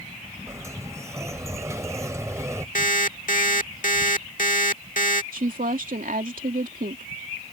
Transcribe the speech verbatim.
She flushed an agitated pink.